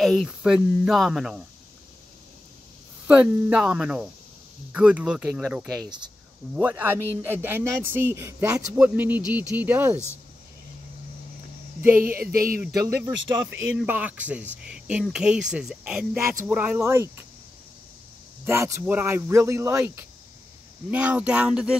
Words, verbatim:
a phenomenal, phenomenal, good-looking little case. What, I mean, and, and that's, see, that's what Mini G T does. They, they deliver stuff in boxes, in cases, and that's what I like. That's what I really like. Now down to this